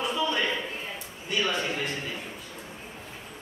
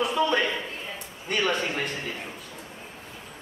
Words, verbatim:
costumbre ni las iglesias de Dios.